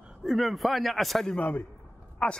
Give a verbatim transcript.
imemfanya asalimu amri. Asa